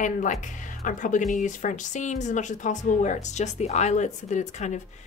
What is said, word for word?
and like I'm probably going to use French seams as much as possible where it's just the eyelet so that it's kind of